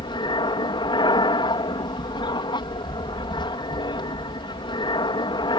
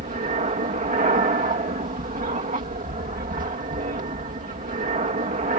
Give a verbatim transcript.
(no speech)